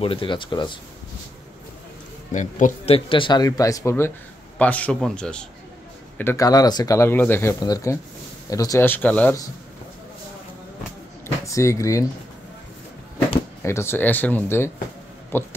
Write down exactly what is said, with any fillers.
বডিতে কাজ করা আছে। দেখেন প্রত্যেকটা শাড়ির প্রাইস পড়বে পাঁচশো পঞ্চাশ। এটার কালার আছে, কালারগুলো দেখে আপনাদেরকে। এটা হচ্ছে অ্যাশ কালার, সি গ্রিন, এটা হচ্ছে অ্যাশের মধ্যে। প্রত্যেক